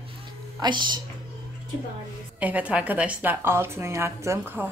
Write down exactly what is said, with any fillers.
Ay. Evet arkadaşlar, altını yaktım.